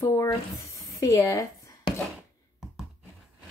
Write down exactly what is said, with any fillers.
fourth, fifth,